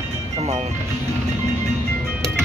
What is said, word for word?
Come on.